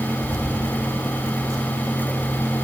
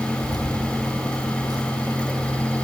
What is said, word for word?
(no speech)